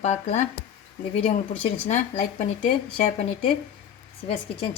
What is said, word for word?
பார்க்கலாம். இந்த வீடியோ உங்களுக்கு பிடிச்சிருந்துச்சுன்னா லைக் பண்ணிவிட்டு ஷேர் பண்ணிவிட்டு சிவாஸ் கிச்சன்